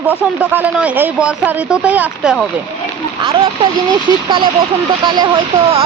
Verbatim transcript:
বসন্তকালে নয়, এই বর্ষা ঋতুতেই আসতে হবে। আরও একটা জিনিস, শীতকালে বসন্তকালে হয়তো